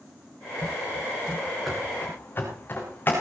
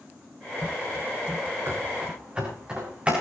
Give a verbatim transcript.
(no speech)